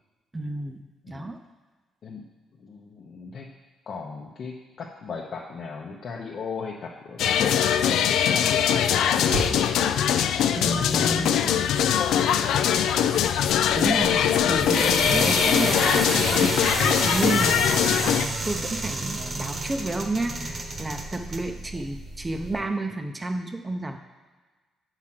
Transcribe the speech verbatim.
Ừm, đó. Nên ừm, thế còn cái cách bài tập nào như cardio hay tập, ờ, thể dục gì không? Tập thể dục nhẹ nhàng thôi. Ừm, Đúng rồi, tại vì ví dụ sẽ như là tập thể dục thì như nào là tôi vẫn phải báo trước với ông nhá, là tập luyện chỉ chiếm ba mươi phần trăm giúp ông giảm